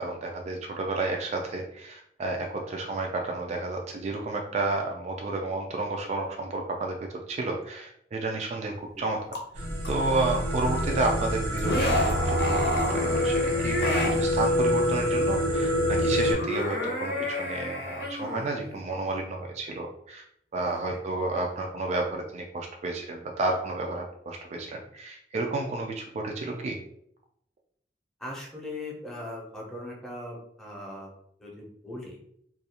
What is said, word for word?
এবং দেখা যায় ছোটবেলায় একসাথে অ্যা একত্রে সময় কাটানো দেখা যাচ্ছে যেরকম একটা মধুর এবং অন্তরঙ্গ স সম্পর্ক আপনাদের ভেতর ছিল, এটা নিঃসন্দেহে খুব চমৎকার। তো আ পরবর্তীতে আপনাদের বিরহে দূরত্ব কিভাবে হয়ে গেল সেটা কি মানে শুধু স্থান পরিবর্তনের জন্য? নাকি শেষের দিকে হয়তো কোনো কিছু নিয়ে আ অনেক সময় হয় না যে একটু মনোমালিন্য হয়েছিল বা হয়তো আপনার কোনো ব্যবহারে তিনি কষ্ট পেয়েছিলেন বা তার কোনো ব্যবহারে আপনি কষ্ট পেয়েছিলেন। এরকম কোনো কিছু ঘটেছিল কি? আসলে আ ঘটনাটা আ যদি বলি